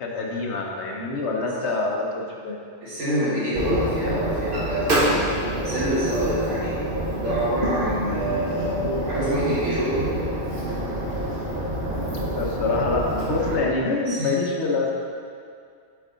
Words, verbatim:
كانت قديمة فاهمني والّا أنت والّا أنت بتشوف إيه؟ السينما الجديدة فيها فيها أجزاء زي ما لسه هاقول لك يعني ده عبارة عن عارف مايكل بي جوردن؟ الصراحة لأ، بُص يعني ما ليش ما ليش فيه للأسف.